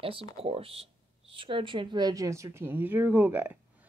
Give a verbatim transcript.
Yes, of course. Scarlet Change for Edge and thirteen. He's a really cool guy.